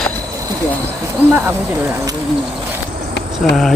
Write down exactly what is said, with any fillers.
엄마 아버지를 알고 있네. 자,